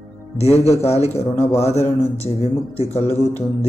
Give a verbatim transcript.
దీర్ఘకాలిక రుణ బాధల నుంచి విముక్తి కలుగుతుంది.